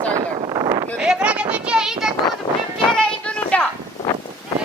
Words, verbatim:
चांगला एकरा के पीछे ई के दूध फिर के रही दुनुटा